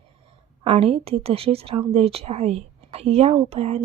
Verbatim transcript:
आणि ती तशीच राहून द्यायची आहे. या उपायाने